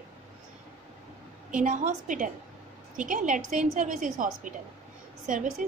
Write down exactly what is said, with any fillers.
in a hospital, ठीक है, let's say in services hospital, services